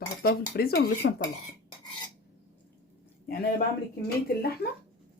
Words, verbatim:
تحطها في الفريزر ولسه مطلعها. يعني انا بعمل كميه اللحمه